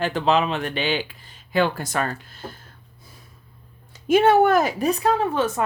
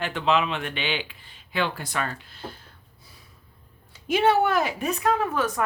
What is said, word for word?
at the bottom of the deck. Hell Concern. You know what? This kind of looks like